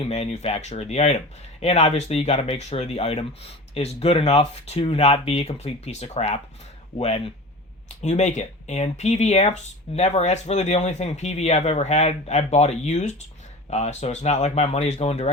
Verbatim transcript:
manufacture the item. And obviously you got to make sure the item is good enough to not be a complete piece of crap when you make it. And P V amps, never, that's really the only thing P V I've ever had. I bought it used, uh, so it's not like my money is going directly